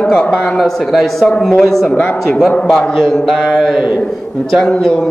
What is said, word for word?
có ban nó sẽ đây sốc môi sầm ráp chỉ vất bao dương đây chẳng nhôm